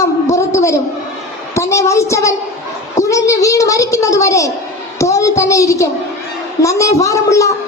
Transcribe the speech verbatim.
പുറത്തു വരും. തന്നെ വഹിച്ചവൻ കുഴഞ്ഞു വീണ് മരിക്കുന്നത് വരെ തോളിൽ തന്നെ ഇരിക്കും. നന്നേ ഭാരമുള്ള